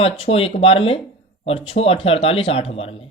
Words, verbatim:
छो एक बार में और छो अठे अड़तालीस आठ बार में।